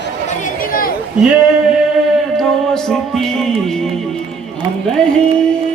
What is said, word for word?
ये दोस्ती हम नहीं